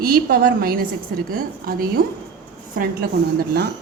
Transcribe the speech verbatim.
e power minus X இருக்குது, அதையும் ஃப்ரண்ட்டில் கொண்டு வந்துடலாம்.